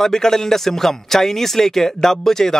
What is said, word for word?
അറബിക്കടലിന്റെ സിംഹം ചൈനീസിലേക്ക് ഡബ് ചെയ്ത